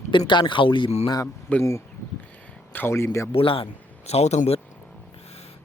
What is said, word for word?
เป็นการเข่าริมนะครับเบิ่งเข่าริมแบบโบราณเสาทั้งเบิด